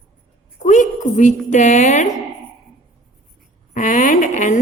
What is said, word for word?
quick-witted and